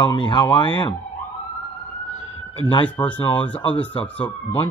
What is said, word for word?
telling me how I am. A nice person, all this other stuff. So one